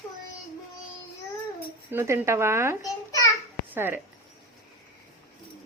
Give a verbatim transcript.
నువ్వు తింటావా? సరే.